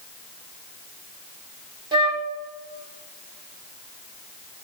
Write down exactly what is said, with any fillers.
(no speech)